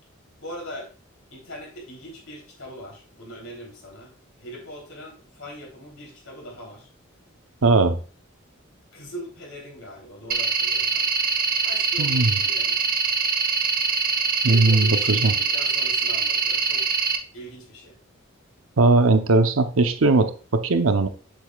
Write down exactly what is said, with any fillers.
Bu arada internette ilginç bir kitabı var. Bunu öneririm sana. Harry Potter'ın fan yapımı bir kitabı daha var. Ha. Kızıl Pelerin galiba. Doğru hatırlıyorsam. Aşk yolu hmm. Bakacağım. Sonrasını anlatıyor. Çok ilginç bir şey. Aa, enteresan. Hiç duymadım. Bakayım ben onu.